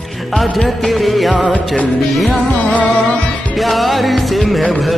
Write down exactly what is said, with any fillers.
आजा तेरे आंचल लिया प्यार से मैं भर